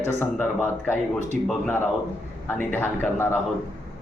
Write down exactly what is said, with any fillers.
त्याच्या संदर्भात काही गोष्टी बघणार आहोत आणि ध्यान करणार आहोत.